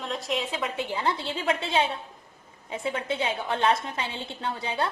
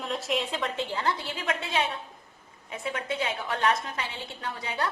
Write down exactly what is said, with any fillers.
मतलब छह ऐसे बढ़ते गया ना, तो ये भी बढ़ते जाएगा, ऐसे बढ़ते जाएगा और लास्ट में फाइनली कितना हो जाएगा